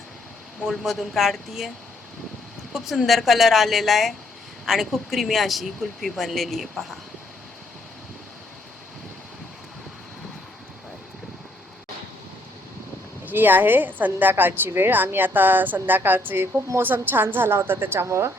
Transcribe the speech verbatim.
मोल्डमधून काढतीये. खूप सुंदर कलर आलेला आहे आणि खूप क्रीमी अशी कुल्फी बनलेली आहे पहा. ही आहे संध्याकाळची वेळ. आम्ही आता संध्याकाळची खूप मोसम छान झाला होता त्याच्यामुळं